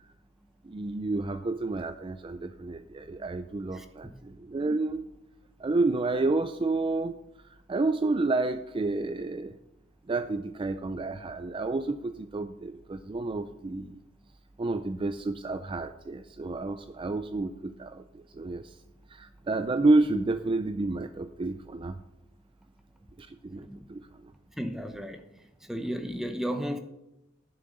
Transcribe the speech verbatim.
You have gotten my attention definitely. I, I do love planting. Um, I don't know. I also I also like uh, that Edikai Kong I had. I also put it up there because it's one of the one of the best soups I've had. Yes, so I also I also would put that out there. So yes, that, that those should definitely be my top three for now. It should be my top three for now. That's right. So your your, your home